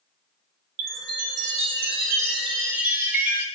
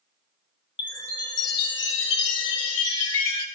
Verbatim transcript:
(no speech)